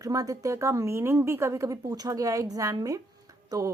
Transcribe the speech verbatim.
विक्रमादित्य का मीनिंग भी कभी कभी पूछा गया है एग्जाम में, तो